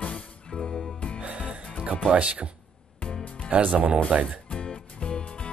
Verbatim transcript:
Kapı aşkım. Her zaman oradaydı.